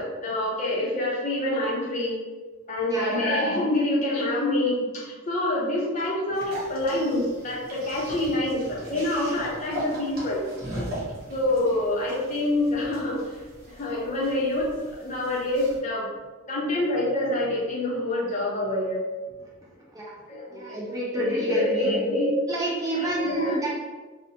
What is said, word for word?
uh, okay, if you're free, even I'm free, and uh, if you're Yeah. hungry, you can have me. So these types of lines, that the catchy lines, you know, also attract the people. So I think even the youth nowadays, the content writers are getting a more job over here. Yeah, yeah, I agree to this. Agree. Like even that